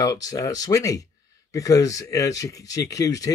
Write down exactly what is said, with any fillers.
about uh, Swinney, because uh, she, she accused him